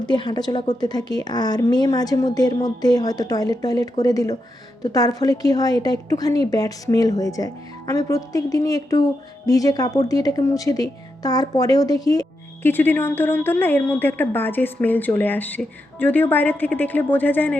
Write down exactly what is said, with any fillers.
দিয়ে হাঁটাচলা করতে থাকি। আর মেয়ে মাঝে মধ্যে এর মধ্যে হয়তো টয়লেট টয়লেট করে দিল, তো তার ফলে কি হয়, এটা একটুখানি ব্যাড স্মেল হয়ে যায়। আমি প্রত্যেক দিনই একটু ভিজে কাপড় দিয়ে এটাকে মুছে দিই, তারপরেও দেখি কিছুদিন অন্তর অন্তর না এর মধ্যে একটা বাজে স্মেল চলে আসছে। যদিও বাইরের থেকে দেখলে বোঝা যায় না